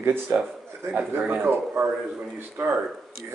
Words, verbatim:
Good stuff. I think the difficult part is when you start, you